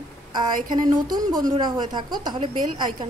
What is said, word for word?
এখানে নতুন বন্ধুরা হয়ে থাকো তাহলে বেল আইকন